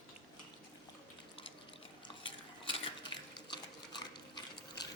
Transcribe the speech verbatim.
(no speech)